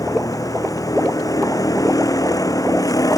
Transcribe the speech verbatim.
(no speech)